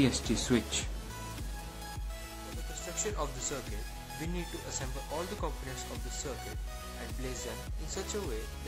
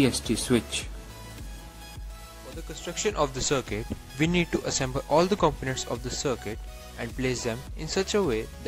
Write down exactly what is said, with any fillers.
E S T switch. For the construction of the circuit, we need to assemble all the components of the circuit and place them in such a way that